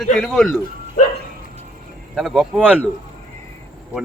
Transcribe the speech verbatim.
తెలుగు వాళ్ళు చాలా గొప్పవాళ్ళు.